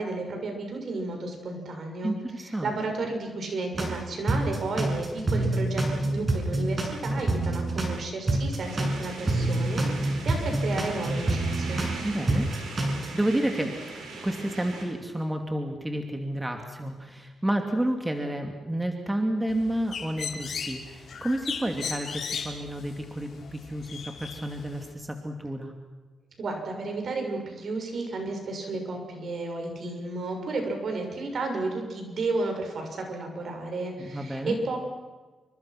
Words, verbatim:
delle proprie abitudini in modo spontaneo. Interessante. Laboratori di cucina internazionale, poi, e piccoli progetti di gruppo in università aiutano a conoscersi senza alcuna pressione e anche a creare nuove amicizie. Bene. Devo dire che questi esempi sono molto utili e ti ringrazio, ma ti volevo chiedere, nel tandem o nei gruppi, come si può evitare che si formino dei piccoli gruppi chiusi tra persone della stessa cultura? Guarda, per evitare gruppi chiusi, cambia spesso le coppie o i team, oppure proponi attività dove tutti devono per forza collaborare. Va bene? E poi